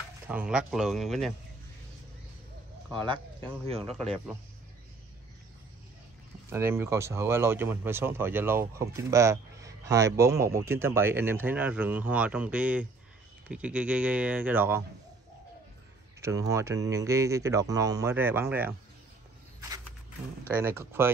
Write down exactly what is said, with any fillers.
Thằng lắc lượng nha quý anh em. Co lắc trắng huyền rất là đẹp luôn. Anh em yêu cầu sở hữu alo cho mình với số điện thoại Zalo không chín ba hai bốn một một chín tám bảy. Anh em thấy nó rừng hoa trong cái cái cái cái cái cái, cái đọt không? Rừng hoa trên những cái cái cái đọt non mới ra bắn ra. Cây này cực phê.